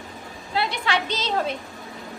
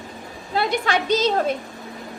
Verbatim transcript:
না, এটা সাইড দিয়েই হবে।